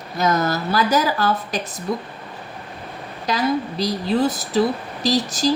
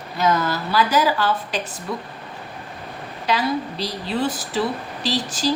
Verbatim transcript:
uh, mother of textbook, tongue be used to teaching